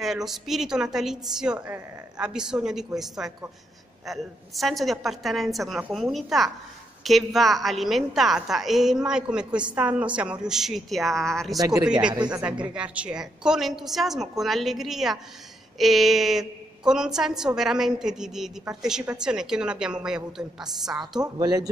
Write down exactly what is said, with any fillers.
Eh, lo spirito natalizio eh, ha bisogno di questo, ecco, eh, il senso di appartenenza ad una comunità che va alimentata, e mai come quest'anno siamo riusciti a riscoprire, ad, ad aggregarci eh, con entusiasmo, con allegria e con un senso veramente di, di, di partecipazione che non abbiamo mai avuto in passato.